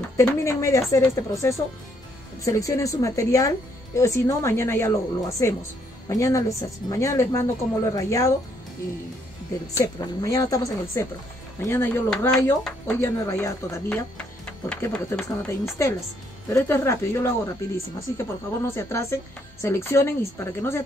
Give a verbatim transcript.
Termínenme de hacer este proceso, seleccionen su material, eh, si no, mañana ya lo, lo hacemos. Mañana les, mañana les mando cómo lo he rayado y del cepro. Mañana estamos en el cepro. Mañana yo lo rayo, hoy ya no he rayado todavía. ¿Por qué? Porque estoy buscando ahí mis telas. Pero esto es rápido, yo lo hago rapidísimo. Así que por favor no se atrasen, seleccionen y para que no se